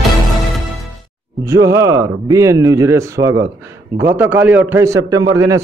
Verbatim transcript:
जोहार BN news रे स्वागत। गतकाली अट्ठाईस सेप्टेम्बर दिन